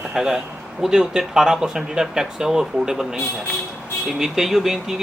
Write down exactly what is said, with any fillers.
हैगा ਉਹਦੇ ਉੱਤੇ ਅਠਾਰਾਂ ਪਰਸੈਂਟ ਜਿਹੜਾ ਟੈਕਸ ਹੈ ਉਹ ਅਫੋਰਡੇਬਲ ਨਹੀਂ ਹੈ। ਤੇ ਮੇਰੀ ਤਾਂ ਇਹੋ ਬੇਨਤੀ